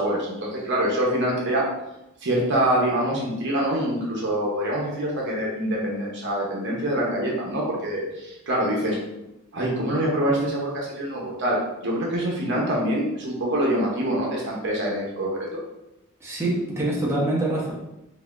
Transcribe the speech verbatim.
Entonces, claro, eso al final crea cierta, digamos, intriga, ¿no? Incluso podríamos decir hasta que de, de, o sea, dependencia de las galletas, ¿no? Porque, claro, dices, ay, ¿cómo no voy a probar este sabor casero nuevo? Tal. Yo creo que eso al final también es un poco lo llamativo, ¿no? De esta empresa en concreto. Sí, tienes totalmente razón.